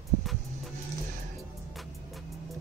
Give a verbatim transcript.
(no speech)